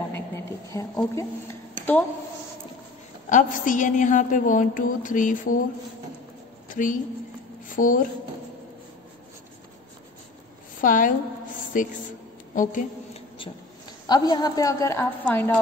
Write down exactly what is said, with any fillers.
Paramagnetic है। Okay, तो अब सी एन यहाँ पे one two three four three four five six. Okay, चलो अब यहाँ पे अगर आप फाइंड आउट